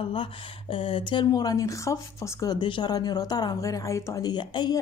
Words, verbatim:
الله. أه تالمو راني نخف باسكو ديجا راني روطا راهم غير يعيطوا عليا اي